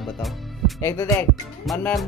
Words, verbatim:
बताओ। एक तो देख मन में